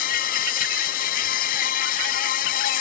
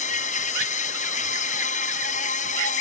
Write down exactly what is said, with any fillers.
(no speech)